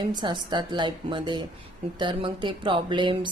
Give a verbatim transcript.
असतात लाईफमध्ये, तर मग ते प्रॉब्लेम्स